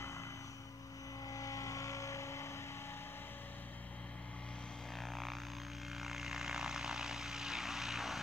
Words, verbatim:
(no speech)